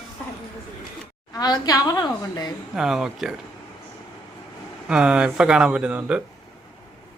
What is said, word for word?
ആ ഓക്കെ. ഇപ്പം കാണാൻ പറ്റുന്നുണ്ട്.